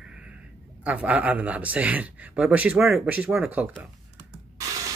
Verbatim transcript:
I, I, I don't know how to say it, but but she's wearing but she's wearing a cloak though.